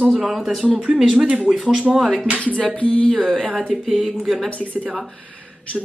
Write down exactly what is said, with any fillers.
de l'orientation non plus, mais je me débrouille franchement avec mes petites applis, euh, R A T P, Google Maps, et cetera. Je